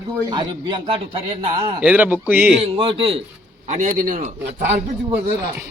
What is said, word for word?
అది బియ్యం కాటు సరేనా ఎదురా బుక్కు ఇంకోటి అనేది నేను తార్పించుకుపోతారా